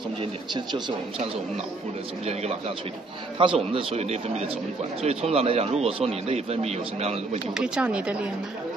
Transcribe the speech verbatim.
中间点其实就是我们算是我们脑部的中间一个脑下垂体，它是我们的所有内分泌的总管。所以通常来讲，如果说你内分泌有什么样的问题，我可以照你的脸吗？